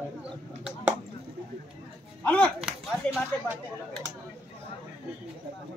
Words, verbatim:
मारते मारते मारते